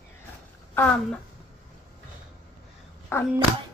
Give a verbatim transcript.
Um, I'm not